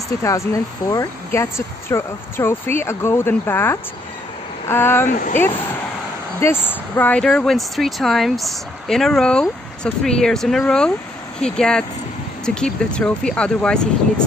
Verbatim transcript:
two thousand four gets a tro trophy, a golden bat. Um, if this rider wins three times in a row, so three years in a row, he gets to keep the trophy. Otherwise, he needs